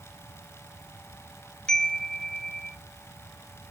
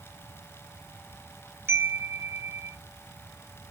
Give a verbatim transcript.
(no speech)